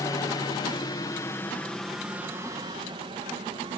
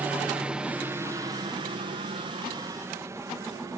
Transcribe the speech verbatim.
(no speech)